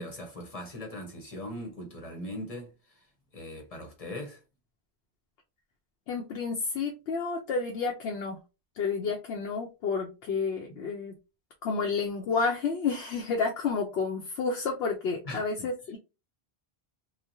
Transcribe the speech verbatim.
O sea, ¿fue fácil la transición culturalmente eh, para ustedes? En principio te diría que no, te diría que no porque eh, como el lenguaje era como confuso porque a veces